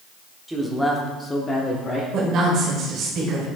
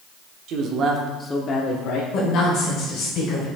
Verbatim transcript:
She was left so badly frightened. What nonsense to speak of